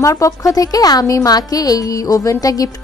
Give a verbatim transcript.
আমার পক্ষ থেকে আমি মাকে এই ওভেনটা গিফট